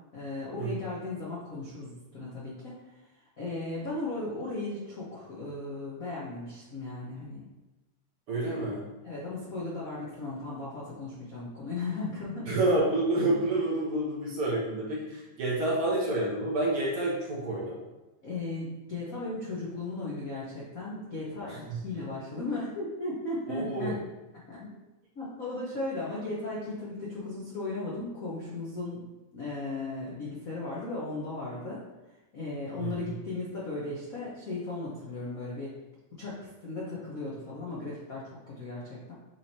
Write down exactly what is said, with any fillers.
Eee, Hı oraya hı. geldiğin zaman konuşuruz üstüne tabii ki. Eee, ben or- orayı çok eee, beğenmemiştim yani hani. Öyle mi? Evet ama spoiler da vermek istemem. Tamam daha fazla konuşmayacağım bu konuyla alakalı. Bunu, bunu, bunu, bunu bir sonrakinde. Peki G T A falan hiç oynadın mı? Ben G T A çok oynadım. Eee G T A benim çocukluğumun oyunu gerçekten. G T A iki ile başladım. Oo. O da şöyle ama G T A ikiyi tabii ki de çok uzun süre oynamadım. Komşumuzun eee, bilgisayarı vardı ve onda vardı. Eee, Hı onlara hı. gittiğimizde böyle işte şeyi falan hatırlıyorum böyle bir uçak pistinde takılıyordu falan ama grafikler çok kötü gerçekten.